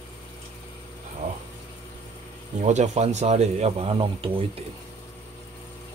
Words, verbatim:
好，因为我这翻砂类要把它弄多一点。